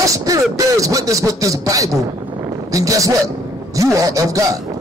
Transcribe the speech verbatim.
your spirit bears witness with this Bible, then guess what? You are of God.